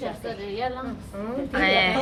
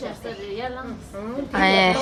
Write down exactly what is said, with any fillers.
Yes.